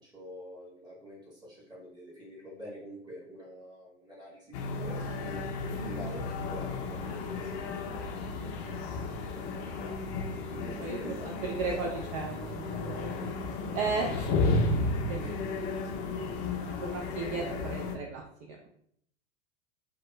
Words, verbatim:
C'ho l'argomento sto cercando di definirlo bene, comunque una un'analisi di base particolare. Anche il greco al liceo. Eh, con Martinger, per lettere classiche.